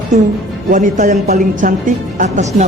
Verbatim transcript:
Itu wanita yang paling cantik atas nama